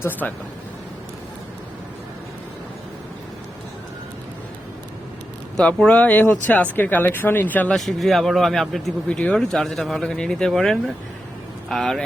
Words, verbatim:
পঞ্চাশ টাকা। তো আপুরা এ হচ্ছে আজকের কালেকশন। ইনশাল্লাহ শীঘ্রই আবারও আমি আপডেট দিব ভিডিওর, যার যেটা ভালো লাগে নিয়ে নিতে পারেন। আর